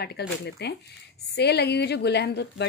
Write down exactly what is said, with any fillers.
Article देख लेते हैं। सेल लगी हुई जो गुल है, हम तो